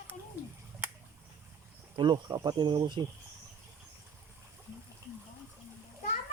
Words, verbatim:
Tulo, kaapat ni mga bossing.